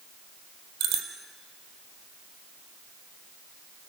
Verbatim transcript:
(no speech)